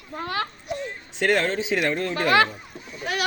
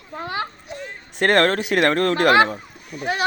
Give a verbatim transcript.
ছেড়ে দাও, ওটা ছেড়ে দাও, ওটা উঠে যাবে না।